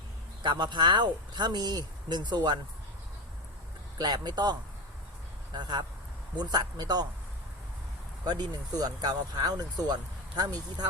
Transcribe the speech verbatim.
กาบมะพร้าวถ้ามีหนึ่งส่วนแกลบไม่ต้องนะครับมูลสัตว์ไม่ต้องก็ดินหนึ่งส่วนกาบมะพร้าวหนึ่งส่วนถ้ามีขี้เถ้า